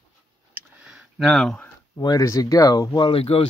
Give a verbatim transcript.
Now, where does it go? Well, it goes